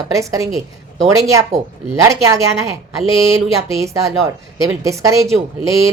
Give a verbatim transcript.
Press करेंगे, तोड़ेंगे आपको, लड़ के आगे आना है। Hallelujah, praise the Lord. They will discourage you.